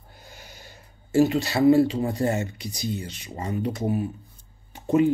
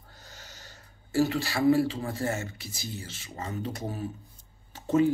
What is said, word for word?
انتوا تحملتوا متاعب كتير وعندكم كل